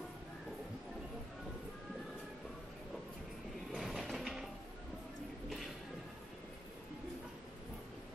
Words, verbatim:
(no speech)